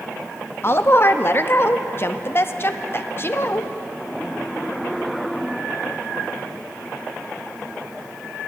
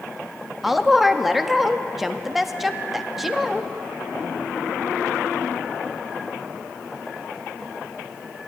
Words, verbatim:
All aboard, let her go. Jump the best jump that you know.